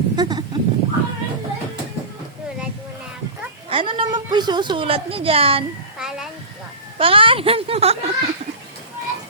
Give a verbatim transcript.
Sulat mo na ako. Ano naman po susulat niyo dyan? Pangalan ko. Pangalan mo?